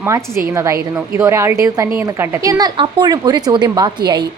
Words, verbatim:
Match ചെയ്യുന്നതായിരുന്നു. ഇത് ഒരാളുടേത് തന്നെയെന്ന് കണ്ടെത്തി. എന്നാൽ അപ്പോഴും ഒരു ചോദ്യം ബാക്കിയായി.